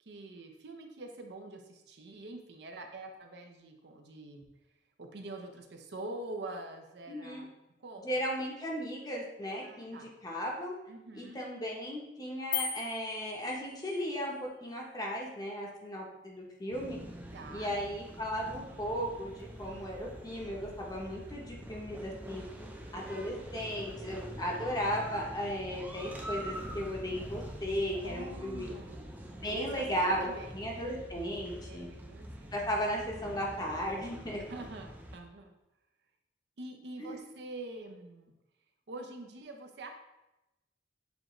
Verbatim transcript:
que filme que ia ser bom de assistir, enfim, era, era através de, de opinião de outras pessoas, era... Uhum. Geralmente amigas, né, que indicavam, uhum. e também tinha, é, a gente lia um pouquinho atrás, né, a sinopse do filme, tá. e aí falava um pouco de como era o filme. Eu gostava muito de filmes, assim, adolescentes, eu adorava é, dez Coisas que Eu Odeio em Você, que era um filme bem legal, bem adolescente, passava na sessão da tarde. E, e você, hoje em dia, você